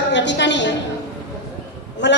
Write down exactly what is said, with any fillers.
या ठिकाणी मला